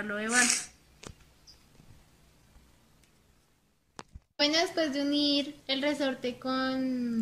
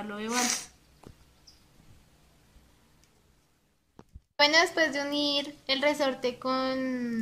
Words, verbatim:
Lo Iván. Bueno, después de unir el resorte con